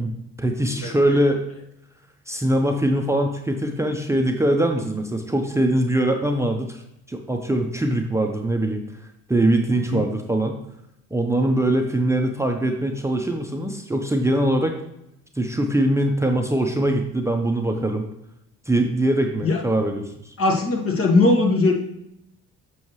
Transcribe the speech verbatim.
Peki şöyle sinema filmi falan tüketirken şeye dikkat eder misiniz? Mesela çok sevdiğiniz bir yönetmen vardır. Atıyorum Kubrick vardır, ne bileyim. David Lynch vardır falan. Onların böyle filmlerini takip etmeye çalışır mısınız? Yoksa genel olarak işte şu filmin teması hoşuma gitti, ben bunu bakarım diye, diyerek mi Ya karar veriyorsunuz? aslında mesela Nolan üzerinde